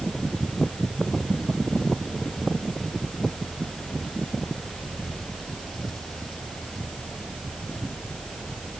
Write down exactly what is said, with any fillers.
(no speech)